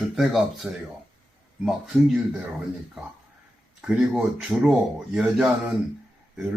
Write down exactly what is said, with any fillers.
데가 없어요. 막 성질대로 하니까. 그리고 주로 여자는